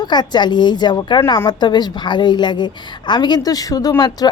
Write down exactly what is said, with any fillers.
কাজ চালিয়েই যাব, কারণ আমার তো বেশ ভালোই লাগে। আমি কিন্তু শুধুমাত্র